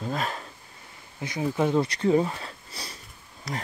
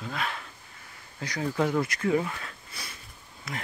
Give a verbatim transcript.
Ben şu an yukarı doğru çıkıyorum.